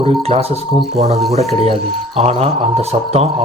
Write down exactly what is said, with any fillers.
ஒரு கிளாஸஸ்க்கும் போனது கூட கிடையாது. ஆனால் அந்த சத்தம்